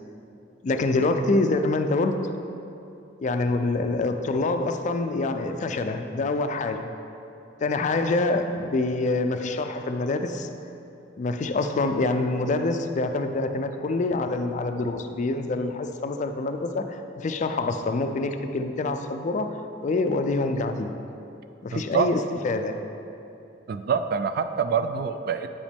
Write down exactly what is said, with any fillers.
لكن دلوقتي زي ما انت قلت، يعني الطلاب اصلا يعني فشله، ده اول حاجه. تاني حاجه بي- مفيش شرح في المدارس، مفيش اصلا، يعني المدرس بيعتمد اعتماد كلي على ال- على الدروس، بينزل الحصه مثلا في المدرسه مفيش شرح اصلا، ممكن يكتب كلمتين على السبوره وايه واديهم قاعدين، مفيش اي بالظبط. استفاده. بالظبط، انا حتى برضو بقيت